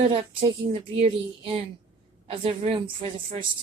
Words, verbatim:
Stood up, taking the beauty in of the room for the first time.